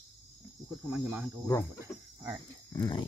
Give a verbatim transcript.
Kukut kemana jemaah tuh? Bro. Alright.